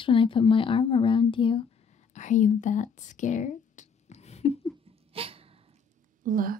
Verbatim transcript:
when I put my arm around you. Are you that scared? Look,